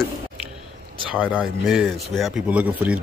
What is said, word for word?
Tie-dye mids. We have people looking for these